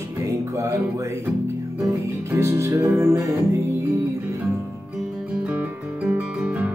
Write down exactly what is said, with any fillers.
She ain't quite awake, but he kisses her and then he